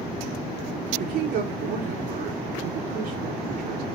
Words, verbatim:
The king of